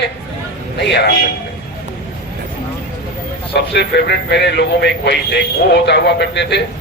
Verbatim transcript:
नहीं हरा सकते। सबसे फेवरेट मेरे लोगों में एक वही थे, वो होता हुआ करते थे